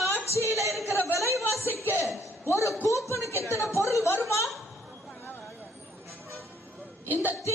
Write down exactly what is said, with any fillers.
ஆட்சியில இருக்கிற விலைவாசிக்கு ஒரு கூப்பனுக்கு எத்தனை பொருள் வருமா? இந்த